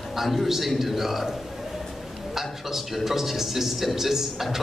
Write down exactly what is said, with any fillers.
And you're saying to God, I trust you, I trust your systems, I trust